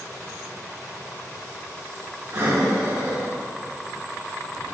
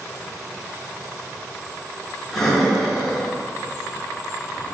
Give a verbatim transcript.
(no speech)